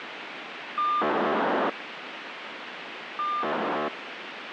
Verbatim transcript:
(no speech)